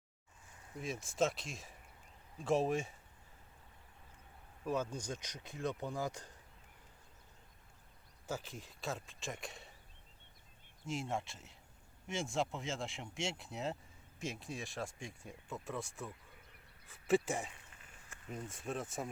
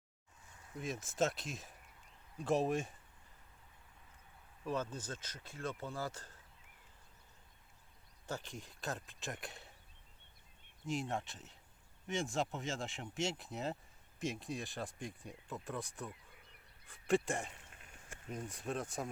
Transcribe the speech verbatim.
Więc taki goły, ładny ze trzy kilo ponad, taki karpiczek, nie inaczej. Więc zapowiada się pięknie, pięknie, jeszcze raz pięknie, po prostu w pytę. Więc wracamy.